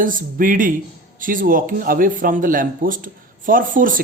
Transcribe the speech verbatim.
B D, she is walking away from the lamppost for four seconds.